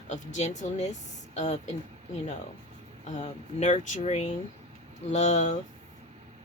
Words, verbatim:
of gentleness, of, you know, uh, nurturing, love,